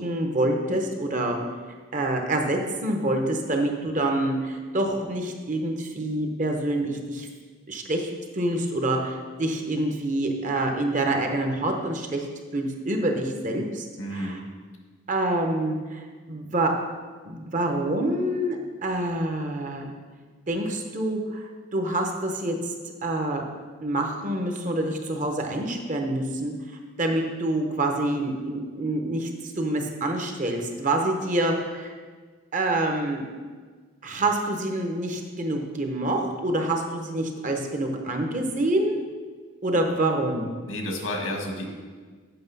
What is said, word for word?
wolltest oder, äh, ersetzen wolltest, damit du dann doch nicht irgendwie persönlich dich f schlecht fühlst oder dich irgendwie, äh, in deiner eigenen Haut dann schlecht fühlst über dich selbst. Mhm. Ähm, wa warum, äh, denkst du, du hast das jetzt, äh, machen müssen oder dich zu Hause einsperren müssen, damit du quasi n n nichts Dummes anstellst? War sie dir ähm, hast du sie nicht genug gemocht oder hast du sie nicht als genug angesehen oder warum? Ne, das war eher so die